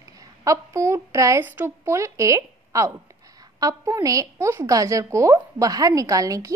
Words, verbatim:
Appu tries to pull it out. Appu ने उस गाजर को बाहर निकालने की